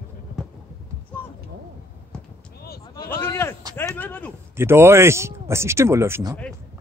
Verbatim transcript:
Geh durch! Was ist denn wohl löschen, ne?